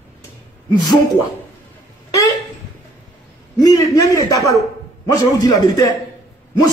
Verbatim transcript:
Nous faisons quoi? Hein? Ni les tapalo. Moi, je vais vous dire la vérité. Moi,